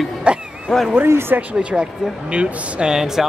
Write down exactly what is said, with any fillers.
Ryan, what are you sexually attracted to? Newts and South.